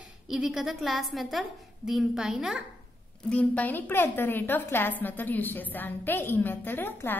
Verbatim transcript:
ఇది కదా class method. దీనిపైన దీనిపైన ఇప్పుడు at the rate of class method use చేసా అంటే ఈ మెథడ్ క్లాస్